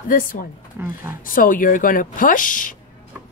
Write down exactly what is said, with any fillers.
this one. Okay. So you're gonna push